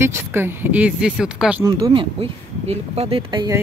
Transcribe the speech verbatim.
И здесь вот в каждом доме... Ой, велик падает, ай-яй.